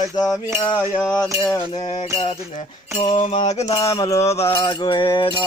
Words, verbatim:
Samia ya ne ne ga ne no ma ga na ma lo ba go e